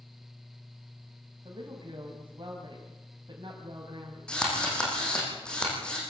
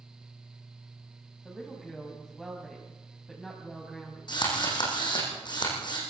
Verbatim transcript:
The little girl was well read, but not well grounded.